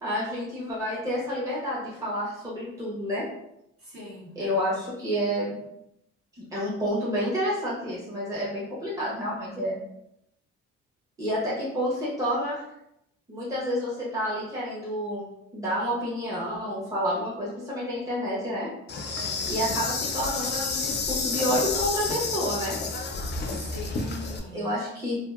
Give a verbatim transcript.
a gente vai ter essa liberdade de falar sobre tudo, né? Sim. Eu acho que é, é um ponto bem interessante esse, mas é bem complicado, realmente. É. E até que ponto se torna... Muitas vezes você tá ali querendo dar uma opinião ou falar alguma coisa, principalmente na internet, né? E acaba se tornando um discurso de ódio contra a pessoa, né? Eu acho que